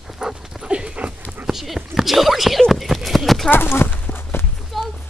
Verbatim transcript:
Shit. George, get away. The car.